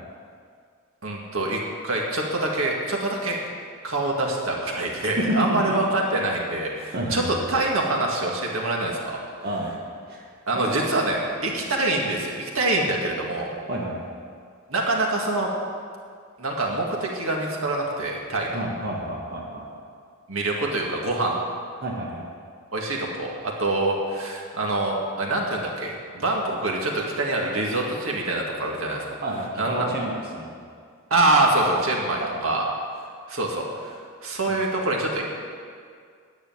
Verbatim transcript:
うんと、一回ちょっとだけ、ちょっとだけ顔を出したぐらいで、あんまり分かってないんで、ちょっとタイの話を教えてもらえないですか？ああの、実はね、行きたいんですよ。行きたいんだけれども、はい、なかなかその、なんか目的が見つからなくて、タイの。魅力というか、ご飯、はいはい、美味しいとこ、あと、あの、なんていうんだっけ、バンコクよりちょっと北にあるリゾート地みたいなところあるじゃないですか。はいはい、チェンマイですね。ああ、そうそう、チェンマイとか、そうそう、そういうところにちょっと